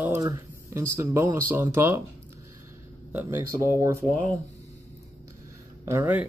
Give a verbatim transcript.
instant bonus on top. That makes it all worthwhile. All right.